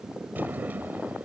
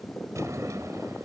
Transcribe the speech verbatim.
(no speech)